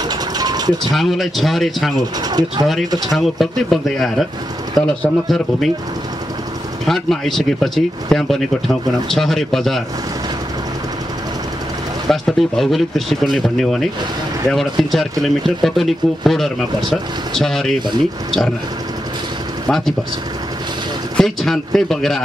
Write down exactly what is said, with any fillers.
त्यो छाँगोलाई छहरे छाँगो, त्यो छहरेको छाँगो बग्दै बग्दै आएर तल समथर भूमि फाँटमा आइसकेपछि त्यहाँ बनेको ठाउँको नाम छहरे बजार। वास्तविक भौगोलिक दृष्टिकोणले भन्ने हो भने त्यहाँबाट तिन चार किलोमिटर ककनीको बोर्डरमा पर्छ छहरे भन्ने झरना, माथि पर्छ। त्यही छान त्यही बगेर